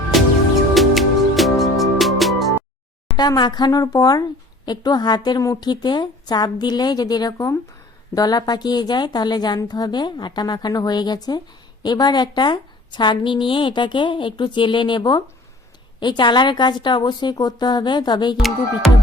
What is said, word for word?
আটা মাখানোর পর একটু হাতের মুঠিতে চাপ দিলে যদি এরকম ডলা পাকিয়ে যায় তাহলে জানতে হবে আটা মাখানো হয়ে গেছে। এবার একটা ছাঁকনি নিয়ে এটাকে একটু চেলে নেব। এই চালার কাজটা অবশ্যই করতে হবে, তবেই কিন্তু পিঠে